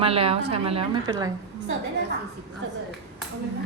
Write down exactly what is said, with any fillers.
มาแล้วแชร์มาแล้วไม่เป็นไรเสิร์ฟได้เลยค่ะเสิร์ฟเลย